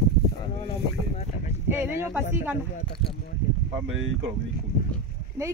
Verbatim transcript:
Eh, nenyo pasigan. Pambe iko ni kunu.